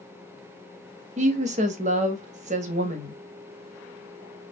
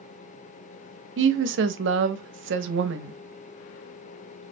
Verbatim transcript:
He who says love says woman.